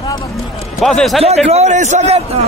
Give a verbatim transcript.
Bas, sale. Groot is zakken.